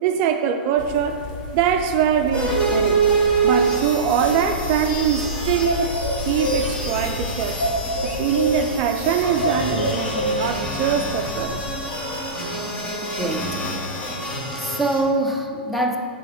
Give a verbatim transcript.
recycle culture, that's where we are going. But through all that, fashion still keep its quiet because the feeling that fashion is an emotion, not just a trend. Okay. So that's